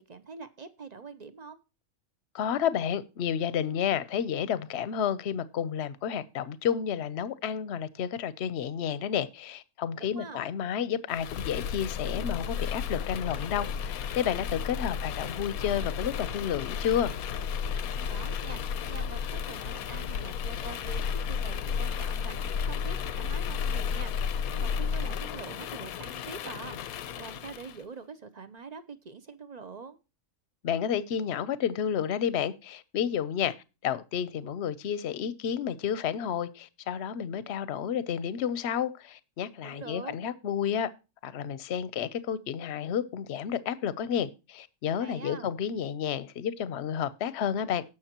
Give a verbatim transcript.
cảm thấy là ép thay đổi quan điểm không? Có đó bạn, nhiều gia đình nha, thấy dễ đồng cảm hơn khi mà cùng làm cái hoạt động chung như là nấu ăn hoặc là chơi cái trò chơi nhẹ nhàng đó nè. Không khí Đúng mà á. thoải mái giúp ai cũng dễ chia sẻ mà không có bị áp lực tranh luận đâu. Thế bạn đã tự kết hợp hoạt động vui chơi vào cái lúc mà thương lượng chưa? Có nha, nhà mình có cùng nấu ăn hoặc là chơi ô vuông khi mà cùng nhau dọn dẹp cái không khí thoải mái hơn nè. Còn khi mà làm thương lượng thì cũng tiếp ạ. Làm sao để giữ được cái sự thoải mái đó khi chuyển sang thương lượng? Bạn có thể chia nhỏ quá trình thương lượng ra đi bạn. Ví dụ nha, đầu tiên thì mỗi người chia sẻ ý kiến mà chưa phản hồi, sau đó mình mới trao đổi rồi tìm điểm chung sau. Nhắc Cũng lại những cái được. khoảnh khắc vui á, hoặc là mình xen kẽ cái câu chuyện hài hước cũng giảm được áp lực đó nghe. Nhớ là Hay giữ á. không khí nhẹ nhàng sẽ giúp cho mọi người hợp tác hơn á bạn.